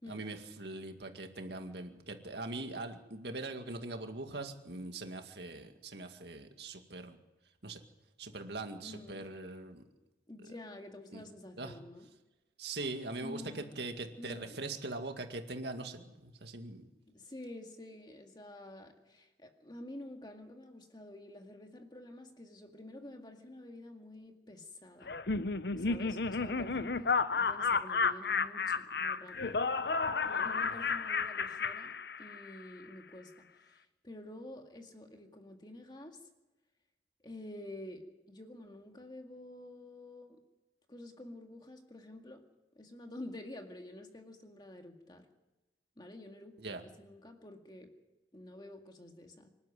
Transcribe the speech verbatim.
A mí me flipa que tengan que te, a mí al beber algo que no tenga burbujas mmm, se me hace se me hace súper, no sé, súper bland, súper... Ya, que te gusta la sensación, ah, ¿no? Sí, a mí me gusta que, que, que te refresque la boca, que tenga, no sé, o sea, sí... Sí, sí, esa... A mí nunca, nunca me ha gustado. Y la cerveza, el problema es que es eso. Primero que me parece una bebida muy pesada, ¿sabes? O sea, me y me cuesta. Pero luego eso, el, como tiene gas, eh, yo como nunca bebo cosas con burbujas, por ejemplo, es una tontería, pero yo no estoy acostumbrada a eructar, ¿vale? Yo no eructo yeah. casi nunca porque no bebo cosas de esa.